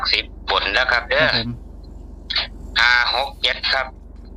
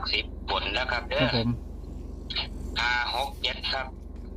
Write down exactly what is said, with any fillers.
สิบบนแล้วครับเด้อห้าหกเจ็ดครับ